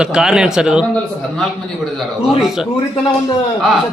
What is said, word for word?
ಕಾರಣ ಏನು ಸರ್ ಇದು? ಹದಿನಾಲ್ಕು ಮಂದಿ ಹೊಡೆದಾರ.